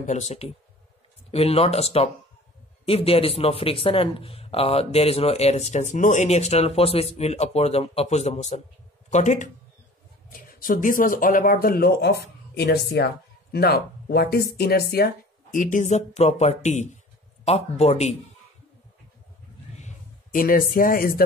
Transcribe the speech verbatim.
velocity, will not stop if there is no friction and uh, there is no air resistance, no any external force which will oppose the, oppose the motion. Got it? So this was all about the law of inertia. Now what is inertia? It is a property of body. Inertia is the